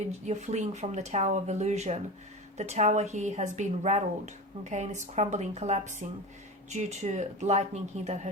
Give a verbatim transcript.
You're fleeing from the Tower of Illusion. The tower here has been rattled, okay, and it's crumbling, collapsing due to lightning here that has